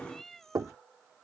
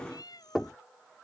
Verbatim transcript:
(no speech)